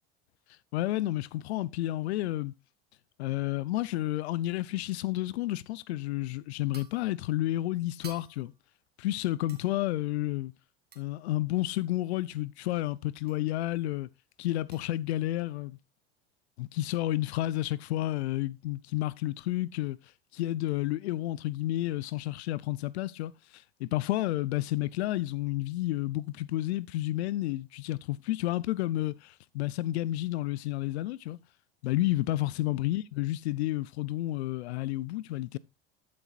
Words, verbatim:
Ouais, ouais, non, mais je comprends. Puis en vrai, euh, euh, moi, je, en y réfléchissant deux secondes, je pense que je, je- j'aimerais pas être le héros de l'histoire, tu vois. Plus euh, comme toi, euh, un, un bon second rôle, tu, veux- tu vois, un pote loyal, euh, qui est là pour chaque galère, euh, qui sort une phrase à chaque fois, euh, qui marque le truc, euh, qui aide euh, le héros, entre guillemets, euh, sans chercher à prendre sa place, tu vois. Et parfois, euh, bah, ces mecs-là, ils ont une vie euh, beaucoup plus posée, plus humaine, et tu t'y retrouves plus, tu vois, un peu comme euh, bah, Sam Gamgee dans Le Seigneur des Anneaux, tu vois. Bah, lui, il veut pas forcément briller, il veut juste aider euh, Frodon euh, à aller au bout, tu vois, littéralement.